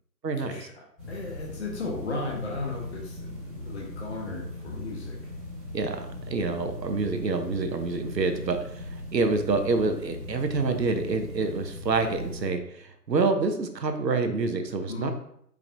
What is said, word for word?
Very nice. Yeah, it's it's a rhyme, but I don't know if it's really garnered for music. Yeah, you know, or music, you know, music or music vids, but it was go it was e every time I did it, it it was flag it and say, "Well, this is copyrighted music, so it's not